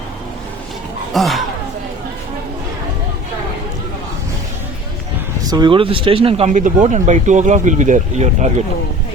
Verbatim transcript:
So we go to the station and come with the boat, and by two o'clock we'll be there. Your target.